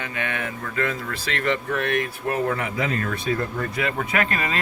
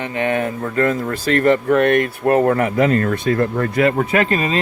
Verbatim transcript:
and we're doing the receive upgrades. Well, we're not done any receive upgrades yet. We're checking it in.